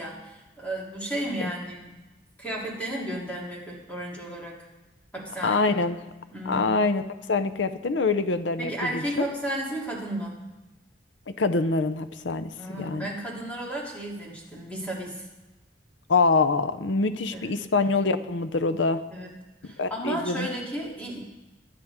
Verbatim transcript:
Yani, e, bu şey mi yani? Kıyafetlerini mi göndermiyor öğrenci olarak hapishaneye? Aynen. Hmm. Aynen hapishane kıyafetlerini öyle Peki göndermek erkek gerekiyor. hapishanesi mi kadın mı? E, kadınların hapishanesi Hmm, yani. ben kadınlar olarak şey izlemiştim. Vis a Vis. Aa, müthiş bir Evet. İspanyol yapımıdır o da. Evet. Ben de Ama izledim. şöyle ki